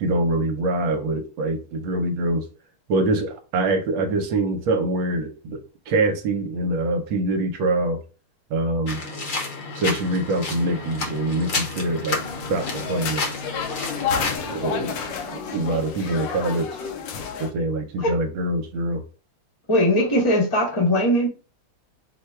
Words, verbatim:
you don't really ride with like the girly girls. Well, just I I just seen something where Cassie in the uh, P Diddy trial um, said she reached out to Nicki, and Nicki said like stop complaining. A lot of people in college are saying like she's not a girl's girl. Wait, Nicki said stop complaining?